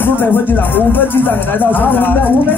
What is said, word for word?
苏美会机长、五分机长也来到现场。